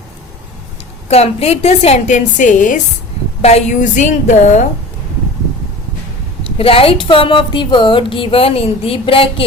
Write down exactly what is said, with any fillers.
Complete the sentences by using the right form of the word given in the bracket.